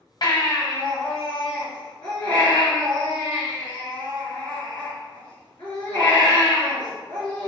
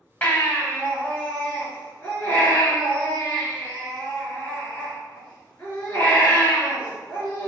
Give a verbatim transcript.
(no speech)